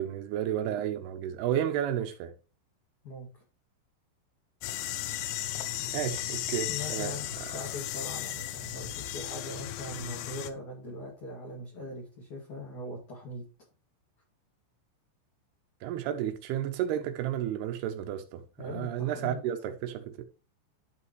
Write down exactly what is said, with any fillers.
بالنسبة لي ولا أي معجزة، أو يمكن أنا اللي مش فاهم. ممكن. ماشي أوكي مثلا تمام. بعد العالم لو في حاجة مثلا موجودة لغاية دلوقتي العالم مش قادر يكتشفها، هو التحنيط. يا عم مش حد يكتشف، أنت تصدق أنت الكلام اللي ملوش لازمة ده يا اسطى؟ أيوة آه، الناس التحنيط. عادي يا اسطى اكتشفت.